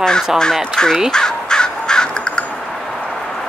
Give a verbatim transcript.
on that tree.